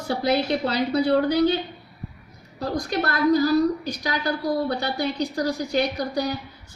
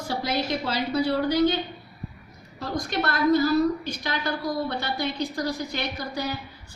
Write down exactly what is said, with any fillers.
Supply के point में जोड़ देंगे और उसके बाद में हम स्टार्टर को बताते हैं किस तरह से चेक करते हैं।